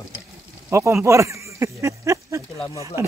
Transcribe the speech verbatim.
Oh kompor. Iya, nanti lama pula.